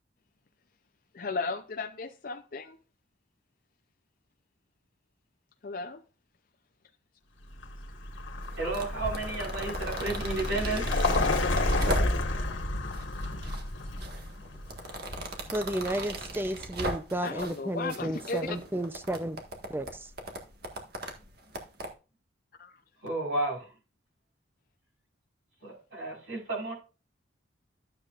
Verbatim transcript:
Hello? Did I miss something? Hello? Hello, how many are they celebrating independence? So the United States got independence in seventeen seventy-six. Oh, wow. So, uh, Sister Mon